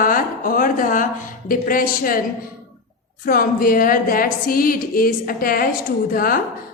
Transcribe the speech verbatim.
or the depression from where that seed is attached to the